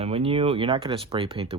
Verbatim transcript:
And when you, you're not going to spray paint the